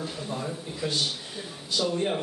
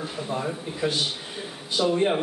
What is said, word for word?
about it because, so yeah.